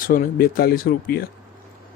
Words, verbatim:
એકસો ને બેતાલીસ રૂપિયા।